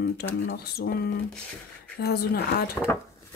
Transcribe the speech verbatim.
Und dann noch so, ein, ja, so eine Art